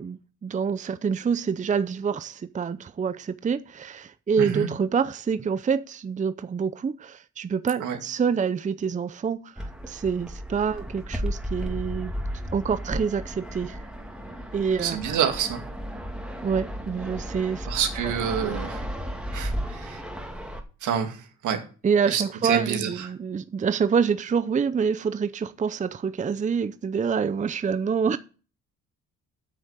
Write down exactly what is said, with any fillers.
dans certaines choses, c'est déjà le divorce, c'est pas trop accepté et Mmh mh. d'autre part, c'est qu'en fait, de pour beaucoup, tu peux pas être Ouais. seule à élever tes enfants. C'est c'est pas quelque chose qui est t encore très accepté et C'est heu bizarre ça. ouais, je c'est c Parce que, heu enfin, ouais, et à je chaque trouve ça fois, bizarre. heu, j à chaque fois, j'ai toujours: «Oui, mais il faudrait que tu repenses à te recaser et cetera» et moi je suis là: «Non».